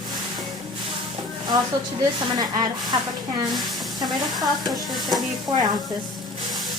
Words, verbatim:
Also to this, I'm going to add half a can tomato sauce, which is going to be four ounces.